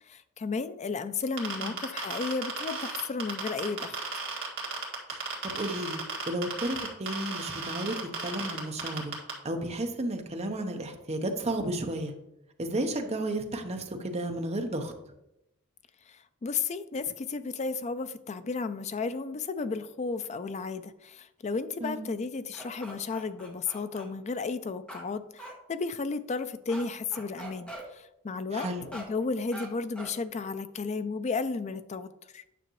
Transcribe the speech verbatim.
كمان الأمثلة من مواقف حقيقية بتوضح الصورة من غير أي ضغط. طب قولي لي، ولو الطرف التاني مش متعود يتكلم عن مشاعره أو بيحس إن الكلام عن الاحتياجات صعب شوية، إزاي أشجعه يفتح نفسه كده من غير ضغط؟ بصي ناس كتير بتلاقي صعوبة في التعبير عن مشاعرهم بسبب الخوف أو العادة. لو انت بقى مم. ابتديتي تشرحي مشاعرك ببساطة ومن غير أي توقعات، ده بيخلي الطرف التاني يحس بالأمان. مع الوقت حلو. الجو الهادي برضه بيشجع على الكلام وبيقلل من التوتر.